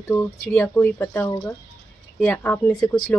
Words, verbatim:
तो चिड़िया को ही पता होगा या आप में से कुछ लोग